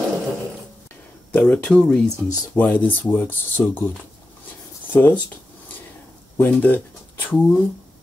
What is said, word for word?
There are two reasons why this works so good. First, when the tool